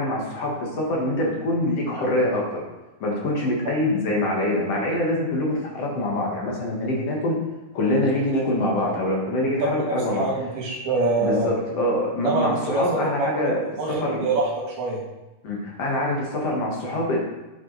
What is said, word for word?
مع الصحاب في السفر إن أنت بتكون ليك حرية أكتر، ما بتكونش متقيد زي مع العيلة، مع العيلة لازم كلكم تتحركوا مع بعض، يعني مثلًا لمّا نيجي ناكل كلنا نيجي ناكل مع بعض، أو لو كلنا نيجي نتحرك تاكلوا نتحرك مع بعض. أسرع، ما فيش بالضبط آه، م إنما مع لمّا تبقى الصحاب سافر أحلى حاجة لوحدك في واخد السفر راحتك شوية. إمم، أحلى حاجة في السفر مع الصحاب